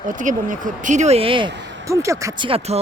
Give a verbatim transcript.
어떻게 보면 그 비료의 품격 가치가 더